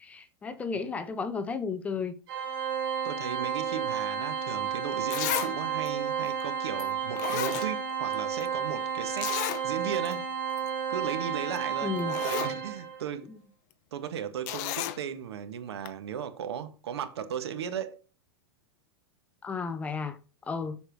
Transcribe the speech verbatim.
Đấy, tôi nghĩ lại tôi vẫn còn thấy buồn cười. Tôi thấy mấy cái phim Hàn á, thường cái đội diễn viên phụ á, hay hay có, kiểu, một cú tweet hoặc là sẽ có một cái set diễn viên á, cứ lấy đi lấy lại thôi. Ừm. Tôi tôi có thể là tôi không biết tên mà nhưng mà nếu mà có có mặt là tôi sẽ biết đấy. À, vậy à? Ừ.